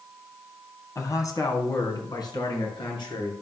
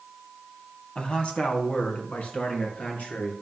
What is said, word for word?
A hostile word by starting a contrary